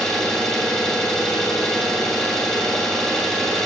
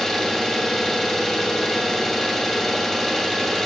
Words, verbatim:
(no speech)